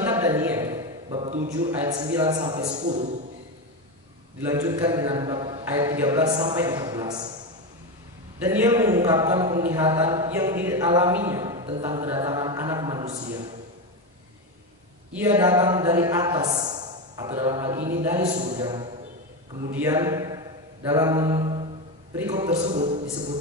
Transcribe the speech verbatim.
Kitab Daniel bab tujuh ayat sembilan sampai sepuluh dilanjutkan dengan bab ayat tiga belas sampai empat belas. Daniel mengungkapkan penglihatan yang dialaminya tentang kedatangan Anak Manusia. Ia datang dari atas, atau dalam hal ini dari surga. Kemudian dalam perikop tersebut disebut